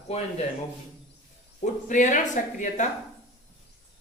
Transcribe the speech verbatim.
Coenzyme होगी। उत्प्रेरण सक्रियता